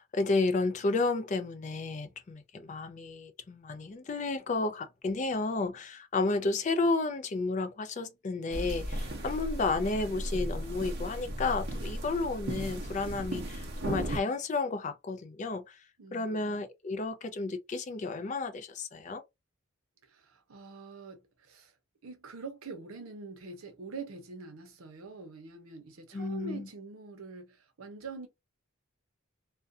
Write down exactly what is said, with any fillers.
이제 이런 두려움 때문에 좀 이렇게 마음이 좀 많이 흔들릴 것 같긴 해요. 아무래도 새로운 직무라고 하셨는데 한 번도 안 해 보신 업무이고 하니까 또 이걸로 오는 불안함이 정말 자연스러운 것 같거든요. 음. 그러면 이렇게 좀 느끼신 게 얼마나 되셨어요? 아 이 그렇게 오래는 되지 오래되지는 않았어요. 왜냐하면 이제 처음에 음. 직무를 완전히